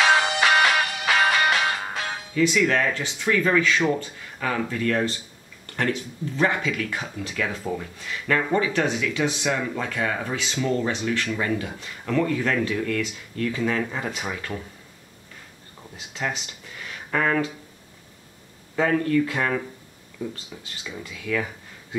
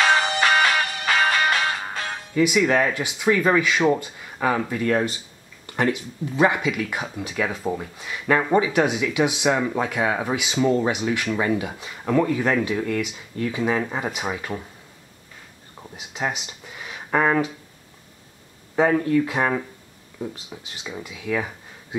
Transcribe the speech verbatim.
You see there, just three very short um, videos, and it's rapidly cut them together for me. Now what it does is it does um, like a, a very small resolution render, and what you then do is you can then add a title, let's call this a test, and then you can, oops, let's just go into here.